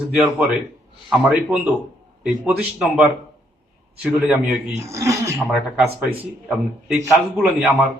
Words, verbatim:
দেওয়ার পরে আমার এই পর্যন্ত এই পঁচিশ নম্বর শিডিউলে আমি আর কি আমার একটা কাজ পাইছি। এই কাজগুলো নিয়ে আমার